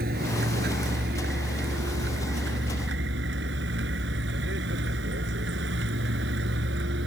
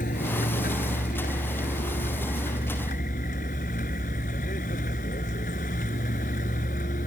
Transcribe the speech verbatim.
(no speech)